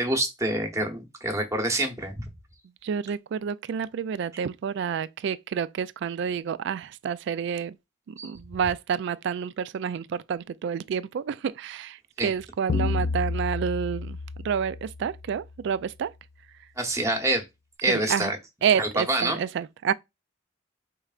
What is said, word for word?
te guste, que, que recuerdes siempre. Yo recuerdo que en la primera temporada, que creo que es cuando digo, ah, esta serie mm, va a estar matando un personaje importante todo el tiempo, que Sí. es cuando matan al Robert Stark, creo, Rob Stark. Hacia Ed, Ed Eh, ah, Stark, Ed al papá, Stark, ¿no? exacto. Ah,